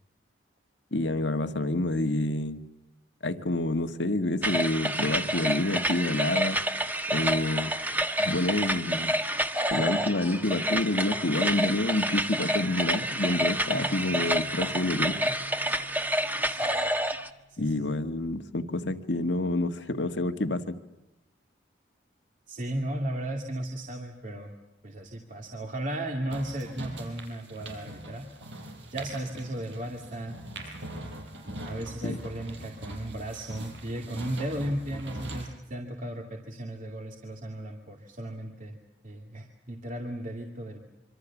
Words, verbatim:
Y amigo, me pasa lo mismo, de que hay como, no sé, eso de probar su anillo así de la nada. Eh, poner la última anillo para todo, que no jugaba en valor, incluso pasar de donde está así como el trazo de lo. Sí, igual son cosas que no, no sé, no sé por qué pasan. Sí, no, la verdad es que no se sabe, pero pues así pasa. Ojalá y no se detenga por una jugada arbitral. Ya sabes que eso del V A R está, a veces hay Sí. polémica con un brazo, un pie, con un dedo de un pie. No sé si te han tocado repeticiones de goles que los anulan por solamente eh, literal un dedito del,